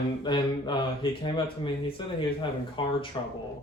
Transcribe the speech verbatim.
And, and uh, he came up to me, he said that he was having car trouble.